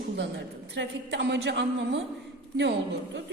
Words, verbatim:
kullanırdım. Trafikte amacı anlamı ne olurdu?